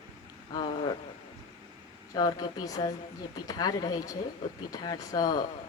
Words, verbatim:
और चाउर के पीसल जे पिठार रहे छै ओ पिठार से